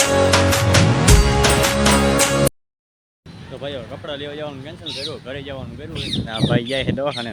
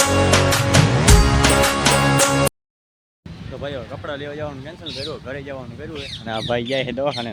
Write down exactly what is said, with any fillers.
તો ભાઈઓ કપડાં લેવા જવાનું કેન્સલ કર્યું, ઘરે જવાનું કર્યું. ના ભાઈ જાય છે દવાખાને.